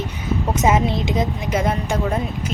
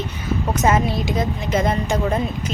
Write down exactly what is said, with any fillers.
ఒకసారి నీట్గా గదంతా కూడా